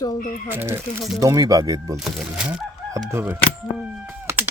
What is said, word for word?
দমি baguette বলতে পারি। হ্যাঁ, হাত ধোবে।